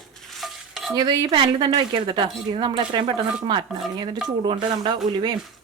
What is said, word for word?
ഇനി ഇത് ഈ പാനിൽ തന്നെ വയ്ക്കരുത് കേട്ടോ. ഇതിൽ നിന്ന് നമ്മൾ എത്രയും പെട്ടെന്ന് എടുത്ത് മാറ്റണം. അല്ലെങ്കിൽ അതിൻ്റെ ചൂട് കൊണ്ട് നമ്മുടെ ഉലുവയും